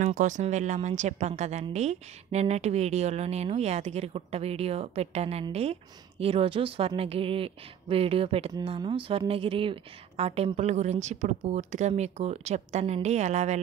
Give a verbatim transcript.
కోసం వెళ్ళామని చెప్పాం కదండి. నిన్నటి వీడియోలో నేను యాదగిరిగుట్ట వీడియో పెట్టానండి. ఈరోజు స్వర్ణగిరి వీడియో పెడుతున్నాను. స్వర్ణగిరి ఆ టెంపుల్ గురించి ఇప్పుడు పూర్తిగా మీకు చెప్తానండి. ఎలా వెళ్ళ